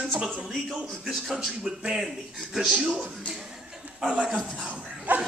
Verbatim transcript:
was illegal, this country would ban me. Because you are like a flower.